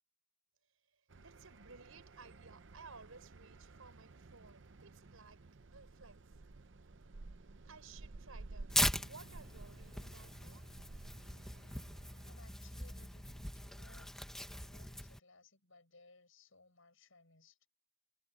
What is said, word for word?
That's a brilliant idea. I always reach for my phone. It's like a reflex. I should try them. What are your Absolutely. It's a classic, but there's so much I missed.